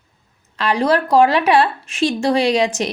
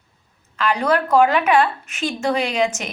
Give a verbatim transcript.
আলু আর করলাটা সিদ্ধ হয়ে গেছে।